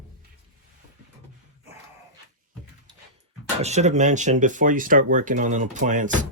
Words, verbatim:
I should have mentioned before you start working on an appliance,